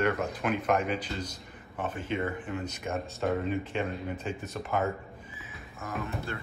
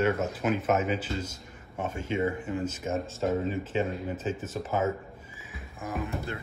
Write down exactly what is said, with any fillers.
They're about twenty-five inches off of here, and we just got to start a new cabinet. We're gonna take this apart. Um, they're